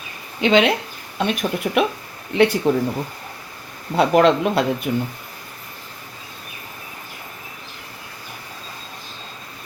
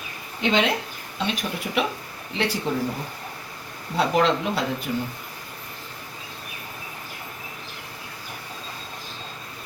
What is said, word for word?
এবারে আমি ছোট ছোট লেচি করে নেব বড়াগুলো ভাজার জন্য।